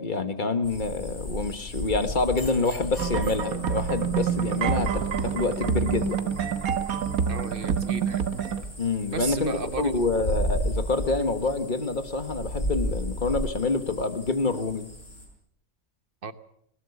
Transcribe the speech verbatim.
يعني كمان آه، ومش يعني صعبة جدا ان واحد بس يعملها، يعني واحد بس بيعملها هتاخد تاخد وقت كبير جدا. اه هي تقيلة يعني. امم بما بس انك انت بقى برضو برضو آه، ذكرت يعني موضوع الجبنة ده، بصراحة انا بحب ال- المكرونة بشاميل اللي بتبقى بالجبنة الرومي. اه